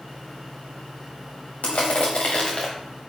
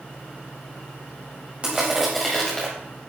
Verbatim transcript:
(no speech)